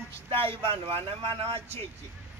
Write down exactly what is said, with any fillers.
Dai vanhu vana vana vacheche